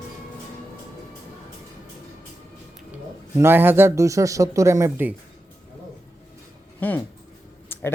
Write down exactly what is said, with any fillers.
নয় হাজার দুইশো সত্তর এমএফডি হুম